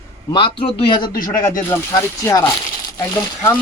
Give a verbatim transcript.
মাত্র দুই হাজার দুইশো টাকা দিয়ে দিলাম। শাড়ির চেহারা একদম খান